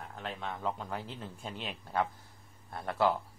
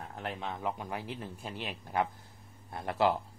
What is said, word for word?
อะไรมาล็อกมันไว้นิดนึงแค่นี้เองนะครับแล้วก็